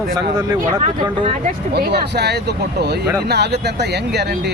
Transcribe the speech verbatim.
ಸಂಘದಲ್ಲಿ ಒಳ ಕೂತ್ಕೊಂಡು ಒಂದು ವರ್ಷ ಆಯ್ತು ಕೊಟ್ಟು ಇನ್ನ ಆಗುತ್ತೆ ಅಂತ ಹೆಂಗ್ ಗ್ಯಾರಂಟಿ?